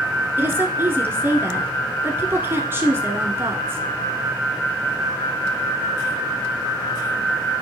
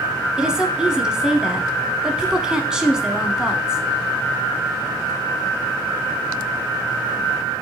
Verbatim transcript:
It is so easy to say that, but people can't choose their own thoughts.